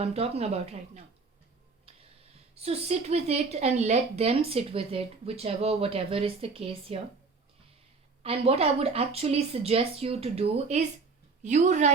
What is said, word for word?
I'm talking about right now. So sit with it and let them sit with it, whichever, whatever is the case here. And what I would actually suggest you to do is you write